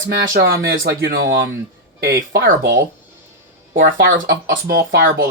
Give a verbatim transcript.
smash um is like, you know, um a fireball or a fire a, a small fireball